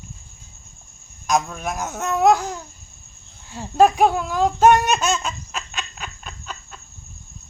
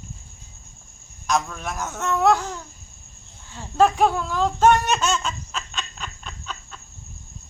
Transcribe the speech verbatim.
Abro ng asawa. Nagka mga utang.